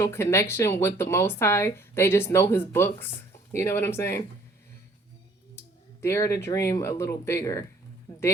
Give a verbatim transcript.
connection with the Most High. They just know his books. You know what I'm saying? Dare to dream a little bigger. Dare